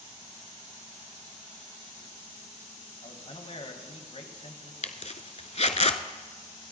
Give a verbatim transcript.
I was unaware of any great sense of